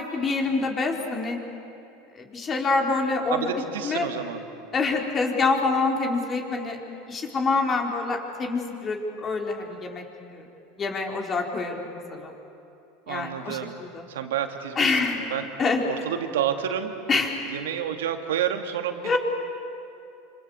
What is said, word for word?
sürekli bir elimde bez, hani, eee, bir şeyler böyle Ha, bir orada de bitti mi titizsin o zaman. Evet, tezgâhı falan temizleyip, hani, işi tamamen böyle temiz bırakıp öyle, hani, yemek, eee, yemeğe ocağa koyarım mesela. Yani o Anladım. şekilde. Sen bayağı titiz birisin. Ben Evet. ortalığı bir dağıtırım, yemeği ocağa koyarım, sonra bir